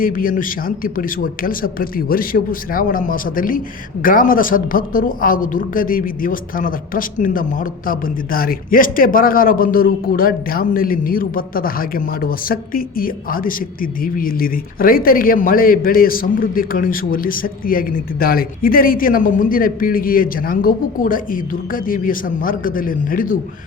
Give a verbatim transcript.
ದೇವಿಯನ್ನು ಶಾಂತಿಪಡಿಸುವ ಕೆಲಸ ಪ್ರತಿ ವರ್ಷವೂ ಶ್ರಾವಣ ಮಾಸದಲ್ಲಿ ಗ್ರಾಮದ ಸದ್ಭಕ್ತರು ಹಾಗೂ ದುರ್ಗಾದೇವಿ ದೇವಸ್ಥಾನದ ಟ್ರಸ್ಟ್ನಿಂದ ಮಾಡುತ್ತಾ ಬಂದಿದ್ದಾರೆ. ಎಷ್ಟೇ ಬರಗಾಲ ಬಂದರೂ ಕೂಡ ಡ್ಯಾಂನಲ್ಲಿ ನೀರು ಬತ್ತದ ಹಾಗೆ ಮಾಡುವ ಶಕ್ತಿ ಈ ಆದಿಶಕ್ತಿ ದೇವಿಯಲ್ಲಿದೆ. ರೈತರಿಗೆ ಮಳೆ ಬೆಳೆ ಸಮೃದ್ಧಿ ಕರುಣಿಸುವಲ್ಲಿ ಶಕ್ತಿಯಾಗಿ ನಿಂತಿದ್ದಾಳೆ. ಇದೇ ರೀತಿ ನಮ್ಮ ಮುಂದಿನ ಪೀಳಿಗೆಯ ಜನಾಂಗವೂ ಕೂಡ ಈ ದುರ್ಗಾದೇವಿಯ ಸನ್ಮಾರ್ಗದಲ್ಲಿ ನಡೆದು